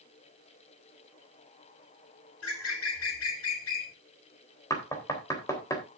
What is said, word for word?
(no speech)